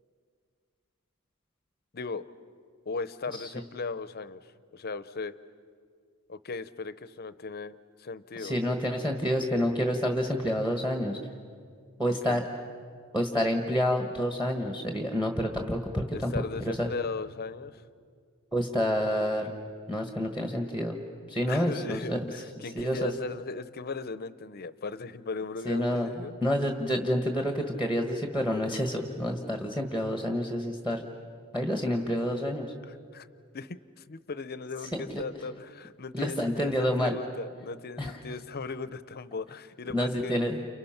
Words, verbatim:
Digo, o estar Sí, desempleado dos años. O sea, usted, ok, espere que esto no tiene sentido. sí, no tiene sentido, es que no quiero estar desempleado dos años. O estar, o estar empleado dos años sería. No, pero tampoco, porque Estar tampoco quiero estar. desempleado dos años. O estar. No, es que no tiene sentido. Sí, no, es, o sea, es- ¿Quién sí, o sea, quisiera es- estar? Es que por eso no entendía. Parce, para un sí, no. profesionalismo. No, yo, yo, yo entiendo lo que tú querías decir, pero no es eso. No, estar desempleado dos años es estar. Ahí la sin empleo dos años. Sí, sí, pero yo no sé por qué Sí, lo, está todo. No lo tiene está sentido esa entendiendo mal. pregunta. No tiene sentido esta pregunta tan boba. Y lo No, peor es si que tiene.